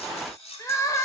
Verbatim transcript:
(no speech)